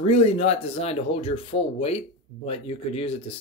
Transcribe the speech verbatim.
Really not designed to hold your full weight, but you could use it to